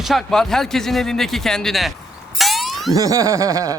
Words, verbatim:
Bıçak var, herkesin elindeki kendine.